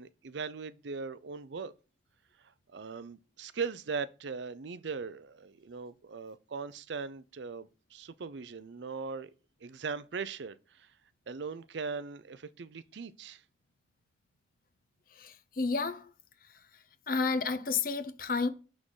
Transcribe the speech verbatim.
evaluate their own work. Um, skills that uh, neither uh, you know uh, constant uh, supervision nor exam pressure alone can effectively teach. Yeah, and at the same time,